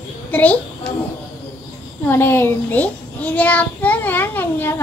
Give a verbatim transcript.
three ഇവിടെ എഴുതി ഇതിനകത്ത് ഞാൻ